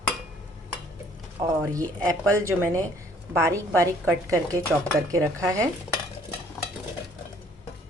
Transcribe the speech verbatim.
और ये एप्पल जो मैंने बारीक बारीक कट करके चॉप करके रखा है।